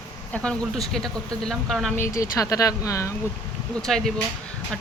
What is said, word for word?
এখন গুলটুসকে এটা করতে দিলাম, কারণ আমি এই যে ছাতাটা গুছাই দিব আর